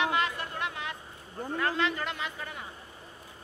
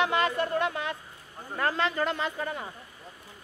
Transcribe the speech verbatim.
Mask sir, थोड़ा mask, Ram ma'am थोड़ा mask काढ़ा ना।